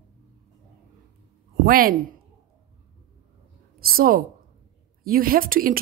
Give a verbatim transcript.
When? So you have to introduce